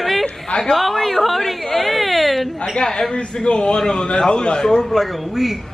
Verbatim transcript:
I got what were you holding in? I got every single one of them. That's I was like, short for like a week.